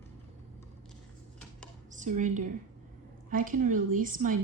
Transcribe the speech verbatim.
Surrender. I can release my